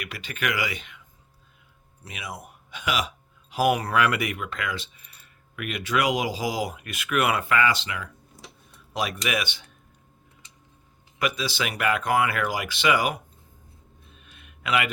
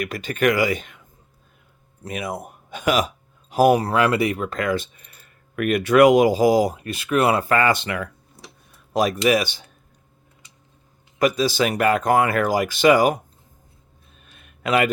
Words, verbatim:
particularly, you know, home remedy repairs, where you drill a little hole, you screw on a fastener like this, put this thing back on here like so, and I